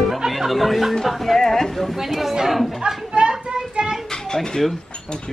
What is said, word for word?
Want me in the light? Yeah. When you sing. Happy birthday, Dave. Thank you. Thank you.